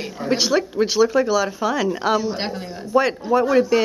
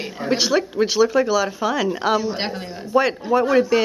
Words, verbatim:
which looked which looked like a lot of fun. Um, it definitely was. What what would have been